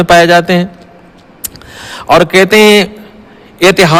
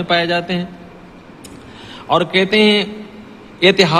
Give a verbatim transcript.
पाए जाते हैं। और कहते हैं इतिहास